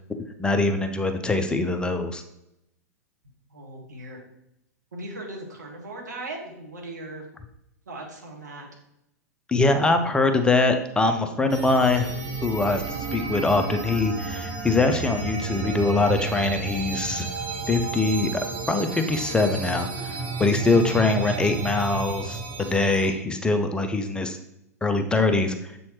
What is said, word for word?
not even enjoy the taste of either of those. Oh dear. Have you heard of the carnivore diet? And what are your thoughts on that? Yeah, I've heard of that. Um, a friend of mine who I speak with often, he he's actually on YouTube. He do a lot of training. He's fifty, uh, probably fifty-seven now, but he still train, run eight miles a day. He still look like he's in his early thirties,